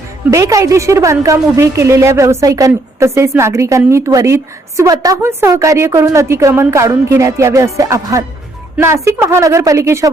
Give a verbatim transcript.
बेकायदेशीर बांधकाम उभे केलेल्या व्यावसायिकांनी तसेच नागरिकांनी त्वरित स्वतःहून सहकार्य करून अतिक्रमण काढून घेण्यात यावे असे आवाहन नाशिक महानगरपालिकेच्या